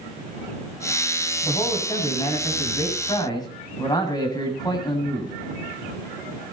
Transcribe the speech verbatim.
The whole assembly manifested great surprise, where Andre appeared quite unmoved.